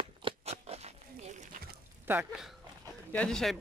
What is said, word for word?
Tak. Ja dzisiaj